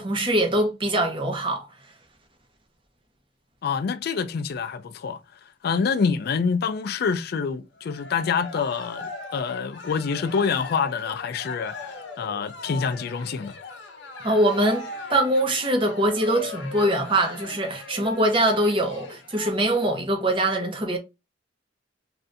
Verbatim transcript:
同事也都比较友好。啊，那这个听起来还不错啊。那你们办公室是就是大家的呃国籍是多元化的呢，还是呃偏向集中性的？呃，我们办公室的国籍都挺多元化的，就是什么国家的都有，就是没有某一个国家的人特别